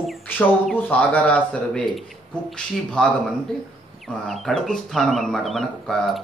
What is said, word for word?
కుక్షౌతు సాగరా survey. కుక్షి భాగం అంటే కడుపు స్థానం అన్నమాట. మనకు